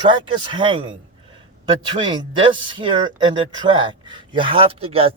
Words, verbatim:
track is hanging between this here and the track. You have to get